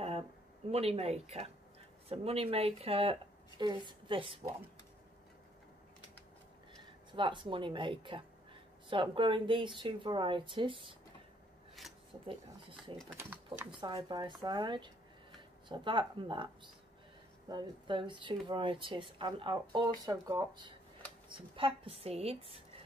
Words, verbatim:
uh, money maker. So money maker is this one. So that's money maker. So I'm growing these two varieties. So they, let's just see if I can put them side by side. So that and that. Those, those two varieties. And I've also got some pepper seeds.